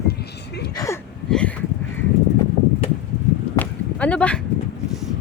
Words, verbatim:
Ano ba?